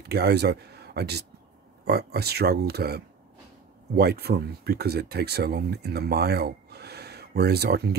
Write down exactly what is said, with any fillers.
goes. I, I just, I, I struggle to wait for them because it takes so long in the mail. Whereas I can get